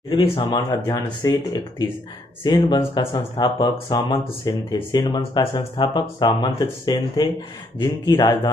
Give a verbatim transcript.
फिर सामान अध्ययन सेट इकतीस। सेन वंश का संस्थापक सामंत सेन थे। सेन वंश का संस्थापक सामंत सेन थे, जिनकी राजधानी